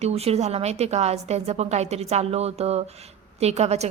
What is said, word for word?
किती उशीर झाला माहिती आहे का. आज त्यांचं पण काहीतरी चाललं होतं, ते एकाच्या